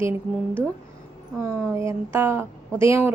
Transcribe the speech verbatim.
దీనికి ముందు ఎంత ఉదయం